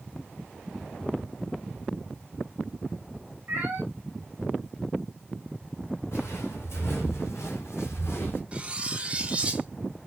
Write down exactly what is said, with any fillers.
(no speech)